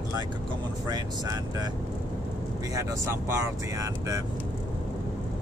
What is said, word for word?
like a common friends, and uh, we had uh, some party, and uh,